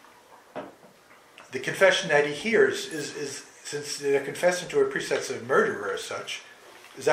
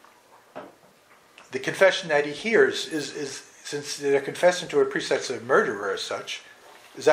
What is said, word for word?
the confession that he hears is, is since they're confessing to a priest that's a murderer as such,